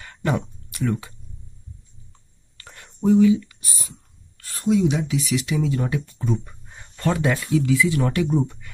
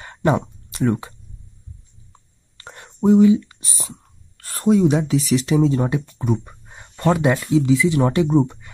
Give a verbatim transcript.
Now look, we will show you that this system is not a group. For that, if this is not a group,